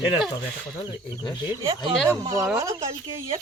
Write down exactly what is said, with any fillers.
এটা তবে একটা কথা হলো এই বড় কালকে ইয়ে